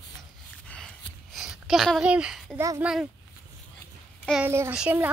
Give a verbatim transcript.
אוקיי חברים, זה הזמן להירשם